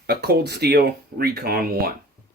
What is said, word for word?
a Cold Steel Recon one.